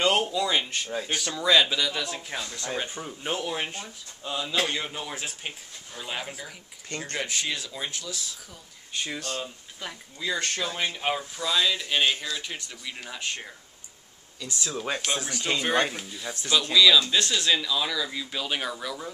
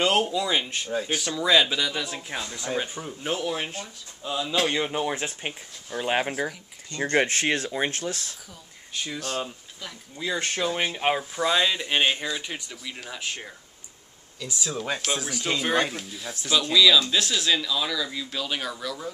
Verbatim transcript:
No orange. Right. There's some red, but that doesn't count. There's some I red. Approve. No orange. orange. Uh, no, you have no orange. That's pink or lavender. Pink. Pink. You're good. She is orangeless. Cool. Shoes. Um, Black. We are showing Black. our pride and a heritage that we do not share. In silhouette, but we're still very. Lighting. You have but we um. Lighting. This is in honor of you building our railroad.